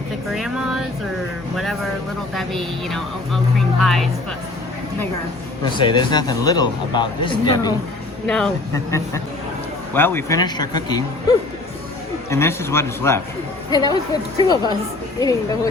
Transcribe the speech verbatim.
the grandmas or whatever, Little Debbie, you know, oat cream pies, but bigger. I was gonna say, there's nothing little about this Debbie. No. No. Well, we finished our cookie, and this is what is left. And that was for the two of us eating the